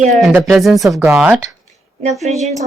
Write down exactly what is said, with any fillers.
in the presence of God, in the presence of